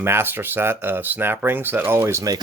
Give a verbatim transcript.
master set of snap rings that always makes